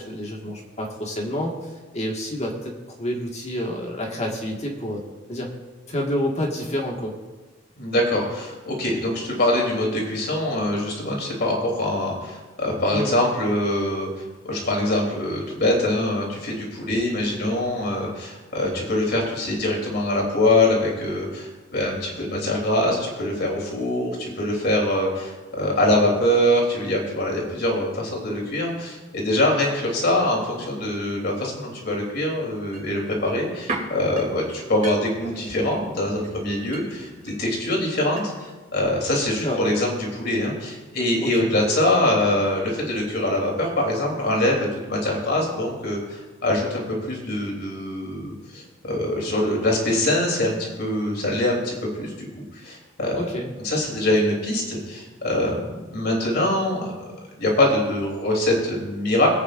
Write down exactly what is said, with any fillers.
déjà je mange pas trop sainement et aussi, bah, peut-être trouver l'outil, heu, la créativité pour, heu, on va dire, faire des repas différents, quoi. D'accord. OK, donc je te parlais du mode de cuisson, heu, justement, tu sais, par rapport à, heu, par exemple, heu, je prends un exemple, heu, tout bête, hein, tu fais du poulet, imaginons, heu heu, tu peux le faire, tu sais, directement à la poêle avec, heu, bah, un petit peu de matière grasse, tu peux le faire au four, tu peux le faire, heu heu, à la vapeur, tu il y a voilà, il y a plusieurs, heu, façons de le cuire et déjà, rien que sur ça, en fonction de la façon dont tu vas le cuire, heu et le préparer, heu, bah, tu peux avoir des goûts différents dans un premier lieu, des textures différentes, heu, ça c'est C'est juste pour ça. l'exemple du poulet, hein et et OK. au-delà de ça, heu, le fait de le cuire à la vapeur, par exemple, enlève toute matière grasse donc heu, ajoute un peu plus de de, heu, sur le l'aspect sain, c'est un petit peu ça l'est un petit peu plus du coup, heu, OK. donc ça c'est déjà une piste, heu, maintenant, heu, il y a pas de de recette miracle.